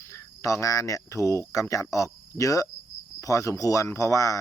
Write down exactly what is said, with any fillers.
ต่องานเนี่ยถูกกำจัดออกเยอะพอสมควรเพราะว่า